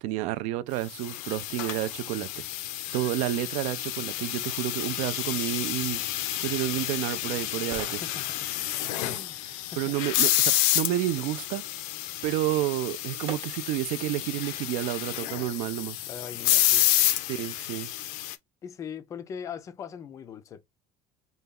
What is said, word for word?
tenía arriba otra vez su frosting, era de chocolate. Todo, la letra era de chocolate y yo te juro que un pedazo comí y yo tengo que internar por ahí, por diabetes. Pero no me, me, o sea, no me disgusta, pero es como que si tuviese que elegir, elegiría la otra torta normal nomás. La de vainilla, sí. Sí, sí. Y sí, porque a veces hacen muy dulce.